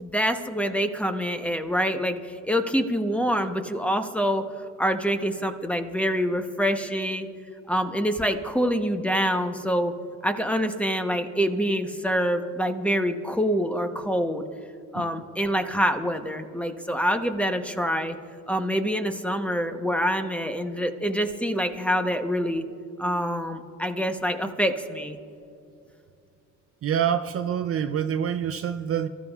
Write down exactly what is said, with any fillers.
That's where they come in at, right? Like it'll keep you warm, but you also are drinking something like very refreshing, um, and it's like cooling you down. So I can understand like it being served like very cool or cold, um, in like hot weather. Like so, I'll give that a try. Um, maybe in the summer where I'm at, and, ju- and just see like how that really, um, I guess like affects me. Yeah, absolutely. With the way you said that